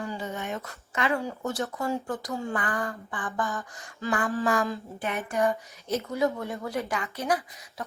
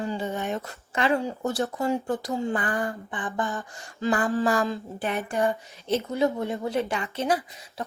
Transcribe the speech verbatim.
আনন্দদায়ক, কারণ ও যখন প্রথম মা, বাবা, মাম্মাম, ড্যাডা এগুলো বলে বলে ডাকে না, তখন